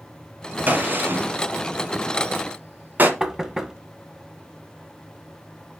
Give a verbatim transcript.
(no speech)